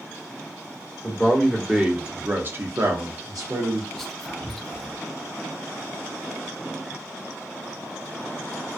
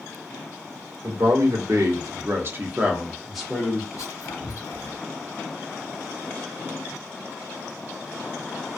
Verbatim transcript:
The bone had been rest he found, in spite of